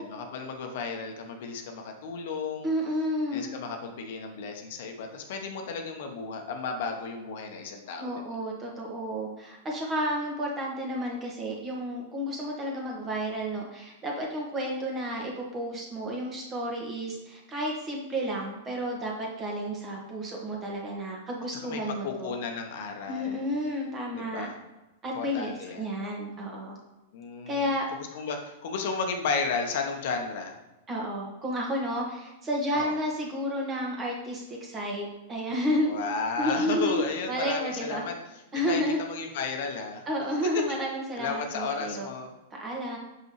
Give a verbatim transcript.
'Di ba kapag magva-viral ka mabilis ka makatulong, mabilis ka Mm. makapagbigay ng blessing sa iba ta's puwede mo talagang mabuha ah, mabago yung buhay ng isang tao, 'di ba? Oo, totoo. At saka ang importante naman kasi yung kung gusto mo talaga mag-viral 'no, dapat yung kuwento na ipo-post mo, yung story is kahit simple lang, pero dapat galing sa puso mo talaga na Tsaka may kagustuhan mo 'to. pagkukunan ng aral, Mm, 'di ba? tama. At may Importante lesson 'yan. 'yan, oo. Hmm, Kaya kung gusto mo ba kung gusto mo maging viral sa anong genre? oo, kung ako 'no, sa Oo. genre siguro ng artistic side, ayan. Wow! Ayun, Malay mo, maraming 'di ba? salamat. Hintayin kita maging viral, ha. Oo, maraming salamat Salamat sa din oras sa'yo. mo. Paalam.